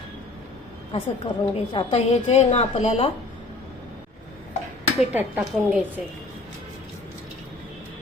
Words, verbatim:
असं करून घ्यायचं. आता हे जे ना आपल्याला पिठात टाकून घ्यायचे.